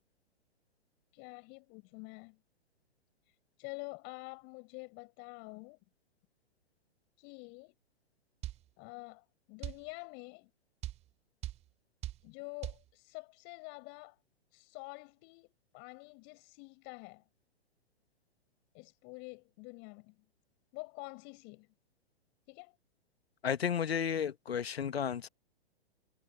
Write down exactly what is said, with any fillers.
क्या ही पूछूं मैं। चलो आप मुझे बताओ कि अ, दुनिया में जो सबसे ज्यादा सॉल्टी पानी जिस सी का है इस पूरी दुनिया में, वो कौन सी सी है? ठीक है। आई थिंक मुझे ये क्वेश्चन का आंसर